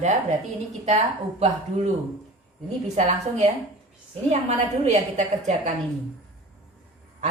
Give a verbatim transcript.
Nah, berarti ini kita ubah dulu. Ini bisa langsung ya. Ini yang mana dulu yang kita kerjakan ini?